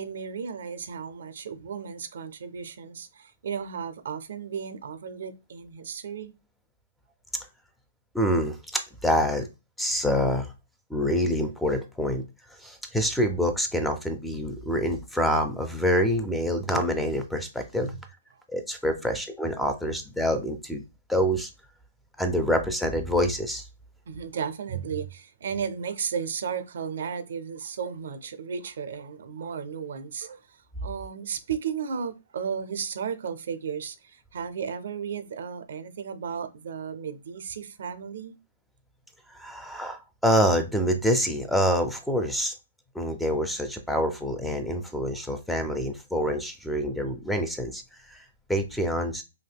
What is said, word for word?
It may realize how much women's contributions, you know, have often been overlooked in history. Mm, that's a really important point. History books can often be written from a very male dominated perspective. It's refreshing when authors delve into those underrepresented voices. Mhm, definitely. And it makes the historical narrative so much richer and more nuanced. Um, speaking of uh, historical figures, have you ever read uh, anything about the Medici family? Uh, the Medici, uh, of course. Mm, They were such a powerful and influential family in Florence during the Renaissance. Patrons